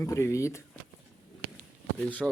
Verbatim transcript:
Привіт. Прийшов